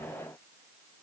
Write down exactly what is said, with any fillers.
(no speech)